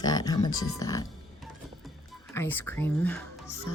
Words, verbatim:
that. How much is that? Ice cream.